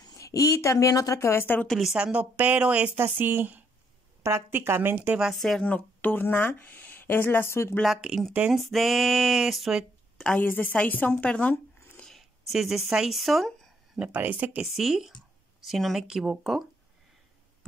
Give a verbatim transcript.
Y también otra que voy a estar utilizando, pero esta sí prácticamente va a ser nocturna, es la Sweet Black Intense de Sweet, ahí es de Saison, perdón. Si es de Saison, me parece que sí, si no me equivoco.